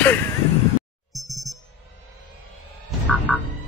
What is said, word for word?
(no speech)